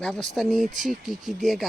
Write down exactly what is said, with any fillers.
ব্যবস্থা নিয়েছি, কি কি দিয়ে